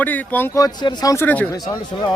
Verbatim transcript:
পঙ্কজের sound শুনেছো?